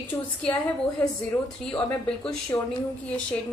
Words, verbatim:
choose किया है वो है जीरो थ्री और मैं बिल्कुल श्योर नहीं हूँ कि ये शेड